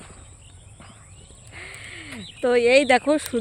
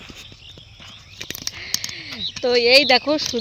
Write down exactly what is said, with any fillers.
তো এই দেখো